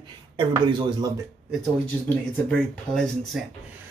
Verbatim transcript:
Everybody's always loved it. It's always just been, a, it's a very pleasant scent.